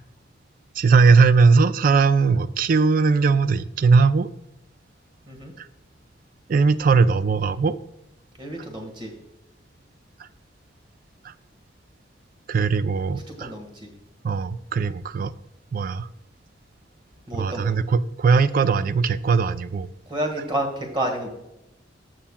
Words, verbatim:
지상에 살면서 사람 뭐 키우는 경우도 있긴 하고 음흠. 일 미터를 넘어가고 일 미터 넘지. 그리고 무조건 넘지. 어 그리고 그거 뭐야 뭐 맞아. 근데 고, 고양이과도 아니고 개과도 아니고 고양이과 개과 아니고